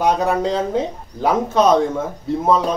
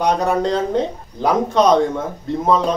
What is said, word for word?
කතා කරන්න යන්නේ ලංකාවේම බිම්මල්